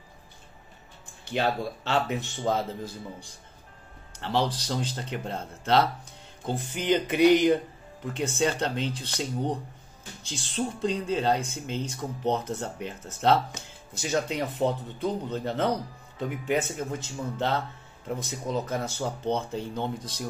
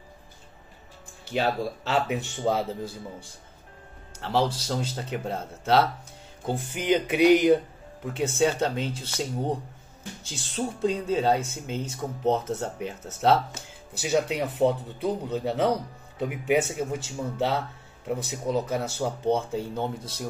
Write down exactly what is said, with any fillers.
e água abençoada, meus irmãos. A maldição está quebrada, tá? Confia, creia, porque certamente o Senhor te surpreenderá esse mês com portas abertas, tá? Você já tem a foto do túmulo? Ainda não? Então me peça que eu vou te mandar para você colocar na sua porta em nome do Senhor